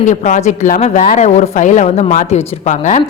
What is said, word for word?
வேண்டிய ப்ராஜெக்ட் இல்லாமல் வேற ஒரு ஃபைலை வந்து மாற்றி வச்சுருப்பாங்க.